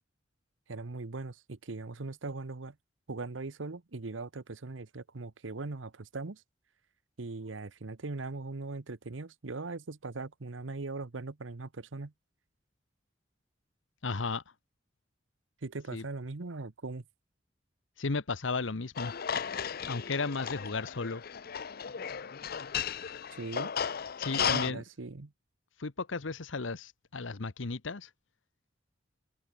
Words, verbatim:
eran muy buenos y que digamos uno está jugando, jugando, jugando ahí solo y llega otra persona y decía como que bueno, apostamos y al final terminábamos uno entretenidos. Yo a veces pasaba como una media hora jugando con la misma persona. Ajá, ¿Sí te sí, pasa lo mismo o cómo? sí me pasaba lo mismo, aunque era más de jugar solo. Sí, Sí, no, mira, también sí. fui pocas veces a las, a las maquinitas